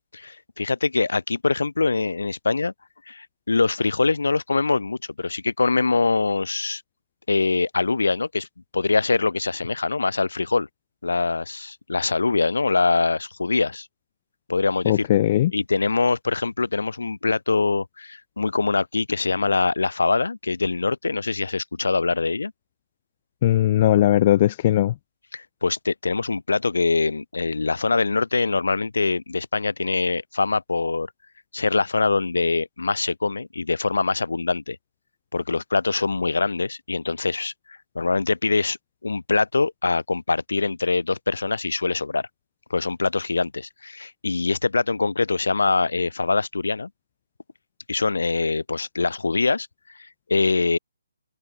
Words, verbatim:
Fíjate que aquí, por ejemplo, en, en España, los frijoles no los comemos mucho, pero sí que comemos eh, alubias, ¿no? Que es- podría ser lo que se asemeja, ¿no? Más al frijol. Las, las alubias, ¿no? Las judías, podríamos Ok, decir. Y tenemos, por ejemplo, tenemos un plato muy común aquí que se llama la, la fabada, que es del norte. No sé si has escuchado hablar de ella. mm, no, la verdad es que no. Pues te- tenemos un plato que eh, la zona del norte normalmente de España tiene fama por ser la zona donde más se come y de forma más abundante, porque los platos son muy grandes y entonces normalmente pides un plato a compartir entre dos personas y suele sobrar, porque son platos gigantes. Y este plato en concreto se llama eh, fabada asturiana y son eh, pues las judías